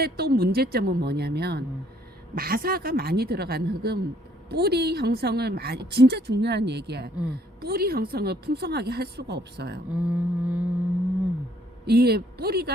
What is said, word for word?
또 문제점은 뭐냐면 음. 마사가 많이 들어간 흙은 뿌리 형성을 많이, 진짜 중요한 얘기야. 음. 뿌리 형성을 풍성하게 할 수가 없어요. 음. 이게 뿌리가